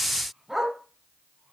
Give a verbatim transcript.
(no speech)